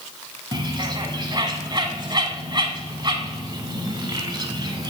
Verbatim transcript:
(no speech)